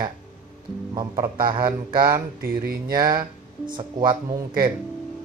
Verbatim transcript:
mempertahankan dirinya sekuat mungkin.